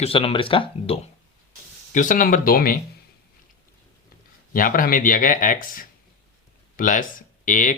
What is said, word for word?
Question number इसका दो। Question number दो में यहां पर हमें दिया गया x प्लस एक